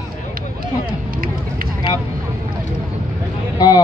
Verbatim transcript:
ครับก็